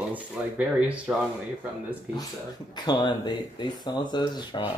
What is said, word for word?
Like very strongly from this pizza. Come on, they, they smell so strong.